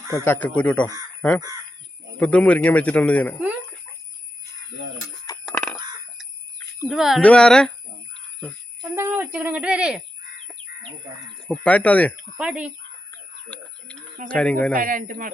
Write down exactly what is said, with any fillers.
ചക്കക്കുരു കേട്ടോ. ഏഹ് ഇപ്പൊ ഇത് മുരിങ്ങ വെച്ചിട്ടാണ് ചെയ്യണേ. ഇത് വേറെ ഉപ്പായിട്ടാ മതി. കാര്യം